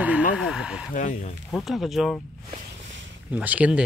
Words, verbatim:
우리 망고하고 태양이야. 그렇다, 그죠? 맛있겠는데.